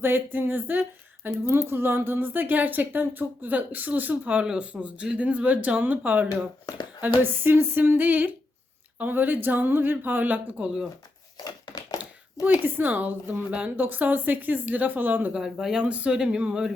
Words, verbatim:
ettiğinizde, hani bunu kullandığınızda gerçekten çok güzel ışıl ışıl parlıyorsunuz. Cildiniz böyle canlı parlıyor. Hani böyle sim sim değil ama böyle canlı bir parlaklık oluyor. Bu ikisini aldım ben. doksan sekiz lira falandı galiba. Yanlış söylemiyorum ama öyle